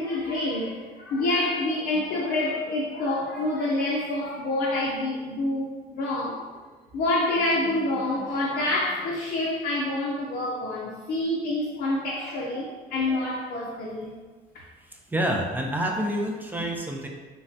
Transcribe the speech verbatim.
we train, yet we interpret it through the lens of what I did do wrong. What did I do wrong? Or that's the shift I want to work on, seeing things contextually and not personally. Yeah, and have you even tried something